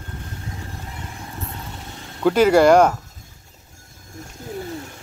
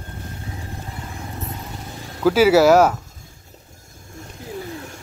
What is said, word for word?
குட்டி இருக்காயா?